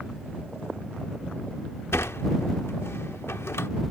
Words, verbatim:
(no speech)